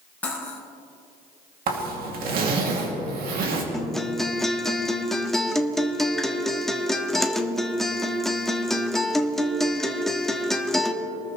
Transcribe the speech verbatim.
(no speech)